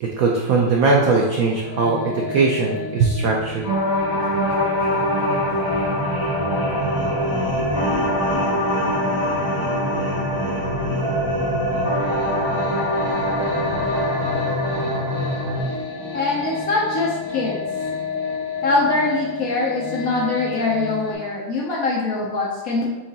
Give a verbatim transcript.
It could fundamentally change how education is structured. And it's not just kids. Elderly care is another area where humanoid robots can